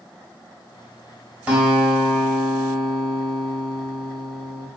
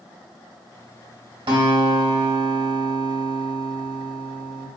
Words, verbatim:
(no speech)